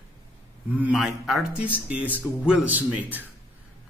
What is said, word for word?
My artist is Will Smith.